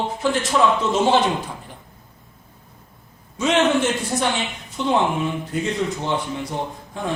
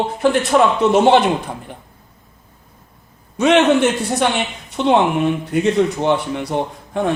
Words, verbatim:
현대 철학도 넘어가지 못합니다. 왜 근데 이렇게 세상에 초등학문은 되게들 좋아하시면서 하나님